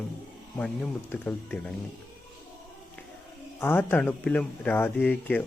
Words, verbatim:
മഞ്ഞുമുത്തുകൾ തിളങ്ങി. ആ തണുപ്പിലും രാധികയ്ക്ക്